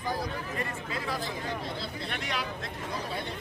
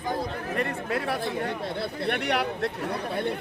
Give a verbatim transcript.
मेरी मेरी बात सुनिए, यदि आप देखिए